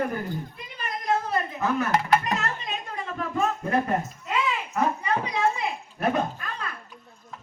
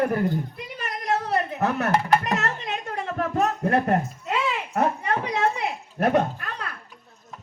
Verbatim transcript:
சினிமால லவ் வருது. ஆமா. அப்படியே லவ்க்கு எடுத்து விடுங்க பாப்போம். என்னத்த? ஏய் லவ் லவ். லவ். ஆமா.